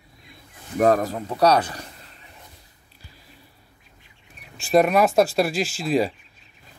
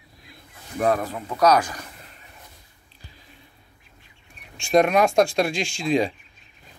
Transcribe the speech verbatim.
Zaraz wam pokażę. czternasta czterdzieści dwa.